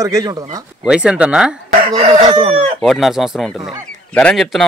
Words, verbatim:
వయసు ఎంతన్నా? ఒకటిన్నర సంవత్సరం ఉంటుంది. ధర అని చెప్తున్నావు.